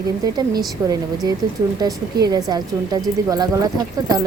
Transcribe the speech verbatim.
কিন্তু এটা মিশ করে নেব, যেহেতু চুলটা শুকিয়ে গেছে। আর চুলটা যদি গলা গলা থাকতো তাহলে